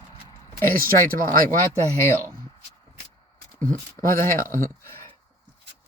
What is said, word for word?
It's straight to my, like, what the hell? What the hell?